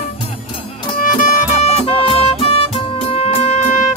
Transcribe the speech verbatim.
(no speech)